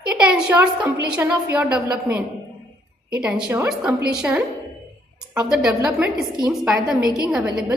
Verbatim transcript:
It ensures completion of your development. It ensures completion of the development schemes by the making available